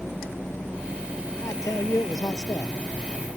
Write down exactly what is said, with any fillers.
I tell you, it was hot stuff.